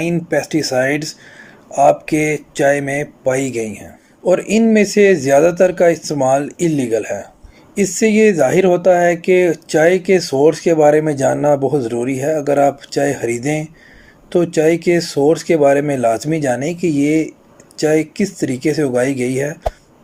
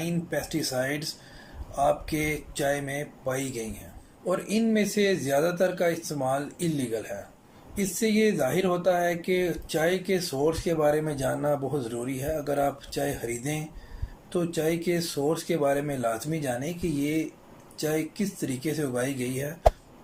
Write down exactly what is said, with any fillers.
इन pesticides आपके चाय में पाई गई हैं और इनमें से ज़्यादातर का इस्तेमाल इलीगल है। इससे ये ज़ाहिर होता है कि चाय के सोर्स के बारे में जानना बहुत ज़रूरी है। अगर आप चाय ख़रीदें तो चाय के सोर्स के बारे में लाजमी जानें कि ये चाय किस तरीके से उगाई गई है